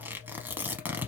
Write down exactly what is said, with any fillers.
(no speech)